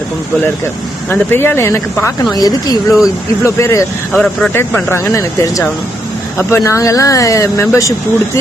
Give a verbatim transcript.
இருக்கும் போல இருக்கு. அந்த பெரியாளை எனக்கு பார்க்கணும், எதுக்கு இவ்வளோ இவ்வளோ பேர் அவரை ப்ரொடெக்ட் பண்ணுறாங்கன்னு எனக்கு தெரிஞ்சாகணும். அப்போ நாங்கள்லாம் மெம்பர்ஷிப் கொடுத்து